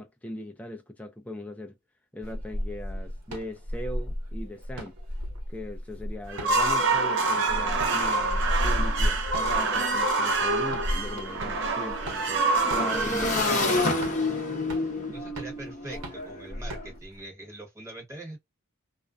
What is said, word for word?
marketing digital he escuchado que podemos hacer estrategias de S E O y de S E M, que eso sería algo orgánico, eso sería perfecto con el marketing. Lo fundamental es